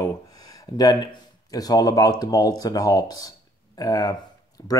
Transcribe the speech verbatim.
And then it's all about the malts and the hops. Uh,